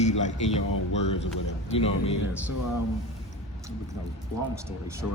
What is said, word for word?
like in your own words or whatever. You know what I mean? Yeah. So um, long story short.